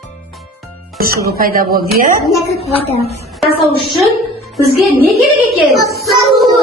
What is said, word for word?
Urushuvi paydo bo'ldi-ya. Nima qilib qoldi? Tasavvur uchun bizga ne kerak ekan?